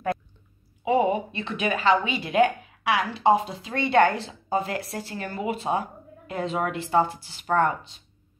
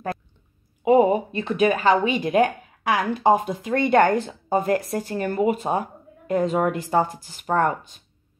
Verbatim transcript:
Or you could do it how we did it, and after three days of it sitting in water, it has already started to sprout.